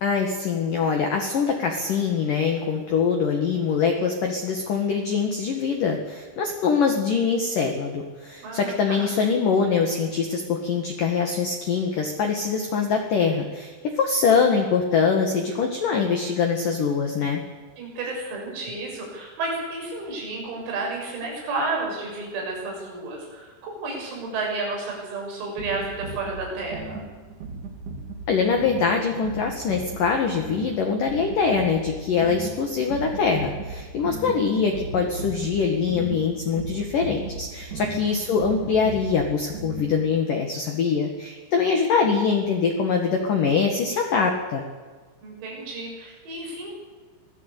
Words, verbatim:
Ai, sim, olha, a sonda Cassini, né, encontrou ali moléculas parecidas com ingredientes de vida nas plumas de Encélado. Só que também isso animou, né, os cientistas porque indica reações químicas parecidas com as da Terra, reforçando a importância de continuar investigando essas luas, né? Interessante isso. Mas e se um dia encontrarem sinais claros de vida nessas luas? Como isso mudaria a nossa visão sobre a vida fora da Terra? Olha, na verdade, encontrar sinais claros de vida mudaria a ideia, né, de que ela é exclusiva da Terra e mostraria que pode surgir ali em ambientes muito diferentes. Só que isso ampliaria a busca por vida no universo, sabia? E também ajudaria a entender como a vida começa e se adapta. Entendi. E sim.